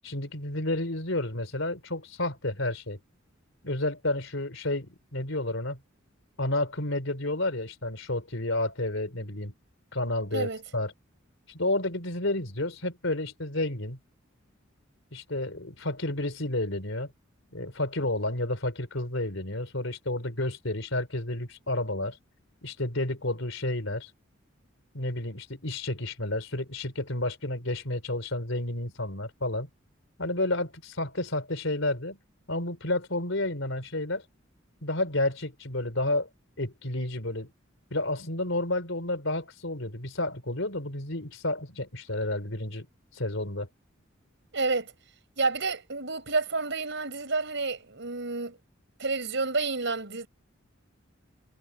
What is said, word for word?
Şimdiki dizileri izliyoruz mesela. Çok sahte her şey. Özellikle hani şu şey, ne diyorlar ona? Ana akım medya diyorlar ya, işte hani Show T V, A T V, ne bileyim, Kanal D, Evet. Star. İşte oradaki dizileri izliyoruz. Hep böyle işte zengin, işte fakir birisiyle evleniyor. E, fakir oğlan ya da fakir kızla evleniyor. Sonra işte orada gösteriş, herkeste lüks arabalar, işte dedikodu şeyler, ne bileyim işte iş çekişmeler, sürekli şirketin başına geçmeye çalışan zengin insanlar falan. Hani böyle artık sahte sahte şeylerdi. Ama bu platformda yayınlanan şeyler daha gerçekçi, böyle daha etkileyici böyle. Bir de aslında normalde onlar daha kısa oluyordu. Bir saatlik oluyor da bu diziyi iki saatlik çekmişler herhalde birinci sezonda. Evet. Ya bir de bu platformda yayınlanan diziler hani ım, televizyonda yayınlanan dizi-